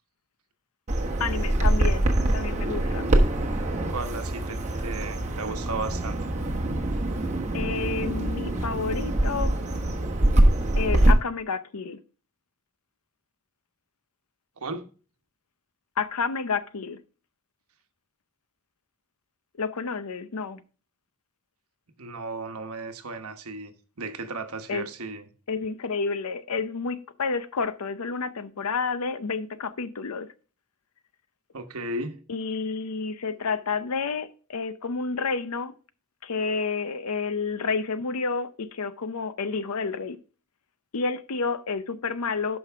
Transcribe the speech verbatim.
Animes también, también me gusta. ¿Cuál así te, te, te gustó bastante? Eh, mi favorito es Akame ga Kill. ¿Cuál? Akame ga Kill. ¿Lo conoces? No. No, no me suena así. ¿De qué trata? Así, a ver Es, si... es increíble. Es muy, pues es corto, es solo una temporada de veinte capítulos. Ok, Y se trata de, es como un reino que el rey se murió y quedó como el hijo del rey. Y el tío es súper malo